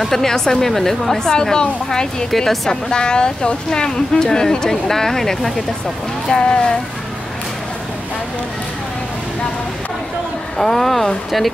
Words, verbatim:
Tất nhiên sao mềm mà nước không? Sao bông hai chị kia chậm đá chỗ năm. Trời, trời đá hay là khác kia ta sọc. Trời. Ồ, trời đi